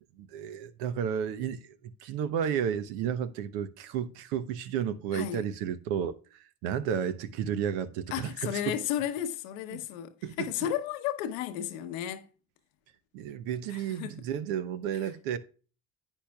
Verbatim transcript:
で、だから、いうちの場合はいなかったけど、帰国、帰国子女の子がはい。いたりすると、なんだあいつ気取りやがってとか、なあ、んかそれです、そう、それです、それです。なんかそれも良くないですよね。別に全然問題なくて、